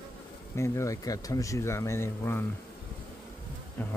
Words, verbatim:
Man, they're like uh, tennis shoes that made me run.